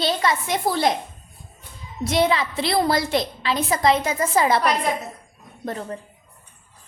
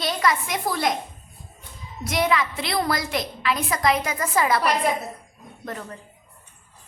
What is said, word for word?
हे एक असे फूल आहे जे रात्री उमलते आणि सकाळी त्याचा सडा पडतो. बरोबर.